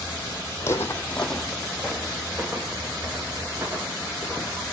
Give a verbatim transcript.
(no speech)